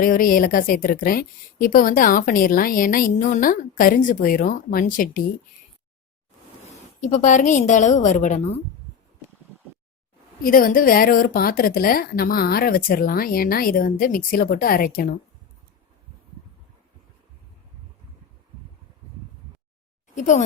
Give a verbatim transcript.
ஒரே ஒரு ஏலக்காய் சேர்த்துருக்குறேன். இப்போ வந்து ஆஃப் பண்ணிடலாம், ஏன்னா இன்னொன்னா கரிஞ்சு போயிடும் மண் சட்டி. இப்போ பாருங்கள், இந்த அளவு வறுபடணும். இதை வந்து வேற ஒரு பாத்திரத்தில் நம்ம ஆற வச்சிடலாம், ஏன்னா இதை வந்து மிக்சியில் போட்டு அரைக்கணும். இப்போ